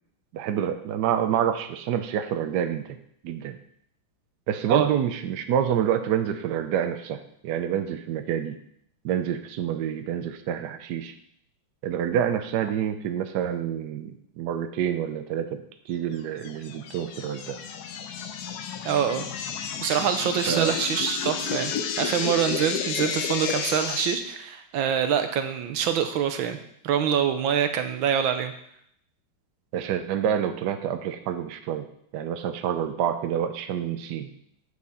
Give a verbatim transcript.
بحب الغ... ما ما اعرفش، بس انا بستريح في الغردقه جدا جدا. بس برضه اه. مش مش معظم الوقت بنزل في الغردقه نفسها، يعني بنزل في مكادي، بنزل في سوما باي، بنزل في سهل حشيش. الغردقه نفسها دي يمكن مثلا مرتين ولا ثلاثه بالكتير اللي اللي نزلتهم في الغردقه. اه اه. بصراحة الشاطئ في سهل حشيش تحفة يعني. آخر مرة نزلت نزلت في فندق كان في سهل حشيش. آه لا، كان شاطئ خرافي يعني. رملة ومية كان لا يعلى عليهم. عشان بقى لو طلعت قبل الحر بشويه، يعني مثلا شهر أربعة كده وقت شم النسيم،